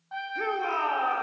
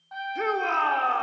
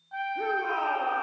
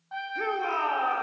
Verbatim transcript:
(no speech)